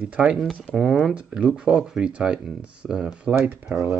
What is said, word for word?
die Titans und Luke Falk für die Titans. Äh, Flight Parallel.